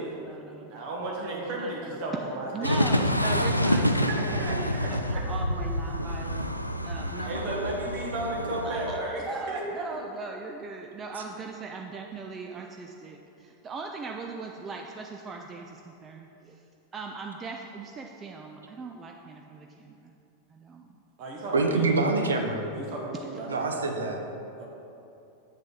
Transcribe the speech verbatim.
I don't want you to incriminate yourself. No, no, you're fine. All the way non-violent. Uh, no. Hey, look, let me leave out and come back, right? No, no, you're good. No, I was gonna say I'm definitely artistic. The only thing I really was like, especially as far as dance is concerned, um, I'm definitely. You said film. I don't like being in front of the camera. I don't. Oh, you talking? Or you can be behind the camera. You talking? No, I said that.